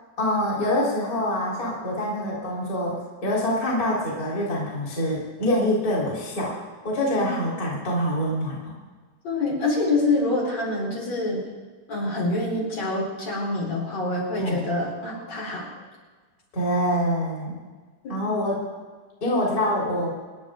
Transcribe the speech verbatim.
呃，有的时候啊，像我在那个工作，有的时候看到几个日本同事愿意对我笑，我就觉得好感动、好温暖哦。对，而且就是如果他们就是，嗯，很愿意教教你的话，我也会觉对得啊，太好了。对，然后我因为我知道我